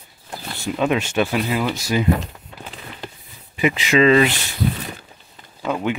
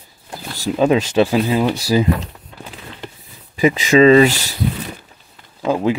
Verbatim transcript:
There's some other stuff in here. Let's see. Pictures. Oh, we